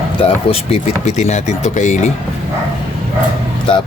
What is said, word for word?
Tapos pipit-pitin natin to kaili. Tapos